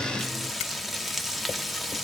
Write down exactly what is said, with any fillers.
(no speech)